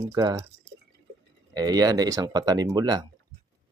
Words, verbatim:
ka. Eh, yan ay isang patanim mo lang.